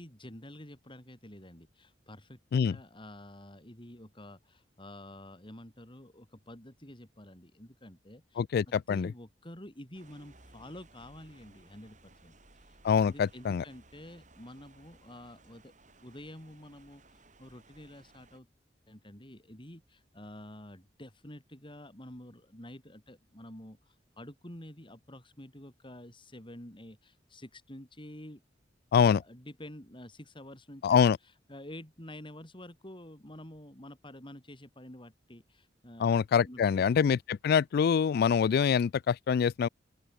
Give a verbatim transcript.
జనరల్‌గా చెప్పడానికైతే లేదండి. హ్మ్. పర్ఫెక్ట్‌గా ఆహ్, ఇది ఒక ఆహ్, ఏమంటారు ఒక పద్ధతిగా చెప్పాలండి. ఎందుకంటే ఓకే. ప్రతి చెప్పండి. ఒక్కరు ఇది మనం ఫాలో కావాలి అండి హండ్రెడ్ పర్సెంట్. అవును. ఎందు ఖచ్చితంగా. ఎందుకంటే మనము ఆహ్, ఉద ఉదయము మనము రొటీన్ ఎలా స్టార్ట్ అవుతుందంటండి ఇది ఆహ్, డెఫినిట్‌గా మనము నైట్ అంటే మనము పడుకునేది అప్రాక్సిమేట్‌గా ఒక సెవెన్ ఎ సిక్స్ నుంచి అవును. ఆహ్, డిపెండ్ ఆహ్, సిక్స్ అవర్స్ నుంచి అవును. ఆహ్, ఎయిట్ నైన్ అవర్స్ వరకు మనము మన పని మనం చేసే పనిని బట్టి ఆహ్, అవును. కరెక్టే అండి. అంటే మీరు చెప్పినట్లు మనం ఉదయం ఎంత కష్టం చేసినా